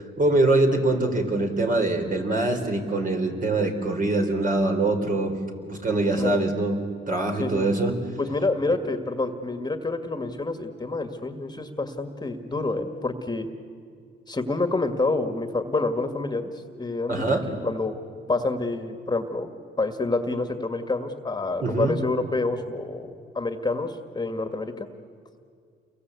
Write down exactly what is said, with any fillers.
Bueno, mi bro, yo te cuento que con el tema de- del máster y con el tema de corridas de un lado al otro, buscando, ya sabes, ¿no? Trabajo y Sí, todo sí. eso. Pues mira, mira que, perdón, mi- mira que ahora que lo mencionas, el tema del sueño, eso es bastante duro, ¿eh? Porque según me ha comentado, mi fa- bueno, algunos familiares eh, han dicho que Ajá. cuando pasan de, por ejemplo, países latinos, centroamericanos, a lugares Ujú. europeos o americanos en Norteamérica,